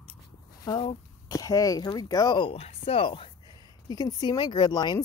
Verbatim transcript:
Okay, here we go. So you can see my grid lines.